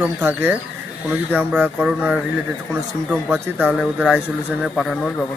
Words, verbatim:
Symptom থাকে, কোনো যদি আমরা করোনা রিলেটেড কোনো সিমটম পাচ্ছি তাহলে ওদের আইসোলেশনে পাঠানোর ব্যবস্থা।